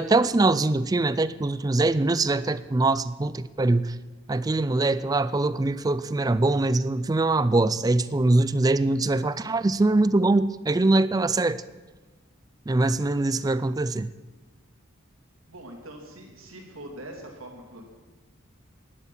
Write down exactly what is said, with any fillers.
Até o finalzinho do filme, até tipo, os últimos dez minutos, você vai ficar tipo, nossa, puta que pariu. Aquele moleque lá falou comigo, falou que o filme era bom, mas o filme é uma bosta. Aí, tipo, nos últimos dez minutos você vai falar, caralho, esse filme é muito bom. Aquele moleque tava certo. É mais ou menos isso que vai acontecer.